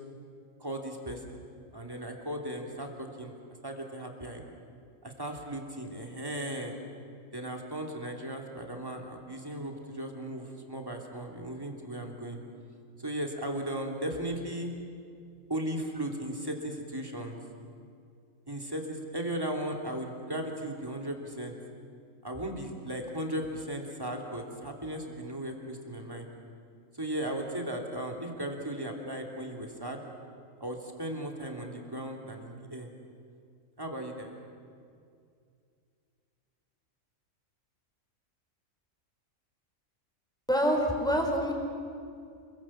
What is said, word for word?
call this person, and then I call them, start talking, I start getting happy, I, I start floating, eh. Then I've turned to Nigerian Spider-Man. I'm using rope to just move small by small, be moving to where I'm going. So yes, I would um, definitely only float in certain situations. In certain, every other one, I would gravity would be hundred percent. I won't be like hundred percent sad, but happiness will be nowhere close to my mind. So yeah, I would say that um, if gravity only applied when you were sad, I would spend more time on the ground than in the air. How about you guys? Well, well, for me,